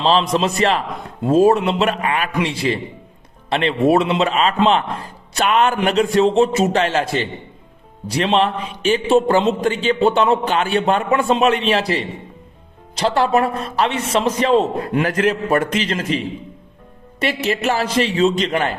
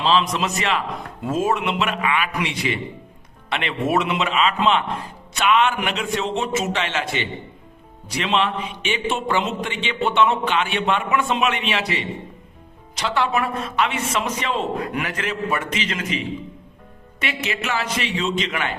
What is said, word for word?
તમામ સમસ્યા ward number આઠ ની છે અને વોર્ડ નંબર આઠ માં ચાર નગરસેવકો ચૂંટાયેલા છે, જેમાં એક તો પ્રમુખ તરીકે પોતાનો કાર્યભાર પણ સંભાળી રહ્યા છે, છતાં પણ આવી સમસ્યાઓ નજરે પડતી જ નથી. તે કેટલા અંશે યોગ્ય ગણાય?